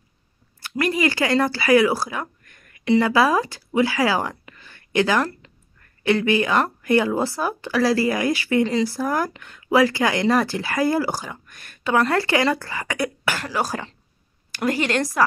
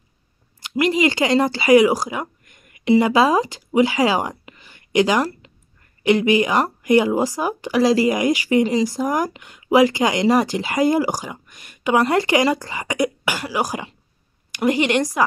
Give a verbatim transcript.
مين هي الكائنات الحية الأخرى؟ النبات والحيوان. إذن البيئة هي الوسط الذي يعيش فيه الإنسان والكائنات الحية الأخرى. طبعا هاي الكائنات الأخرى اللي هي الإنسان